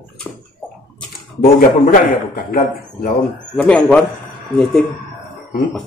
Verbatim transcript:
Boga pun berang ya bukan dan lawan lami angkor nyetim. Hmm?